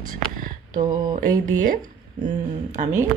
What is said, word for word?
তো এই দিয়ে আমি